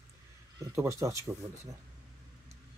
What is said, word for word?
飛ばしてはち曲分ですね。